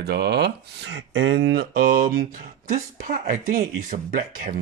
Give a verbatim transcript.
And um, this part I think is a black canvas.